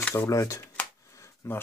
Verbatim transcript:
вставлять наш